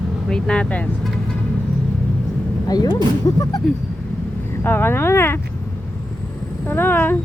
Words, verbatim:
Wait natin. Ayun. O, ano na? Tara.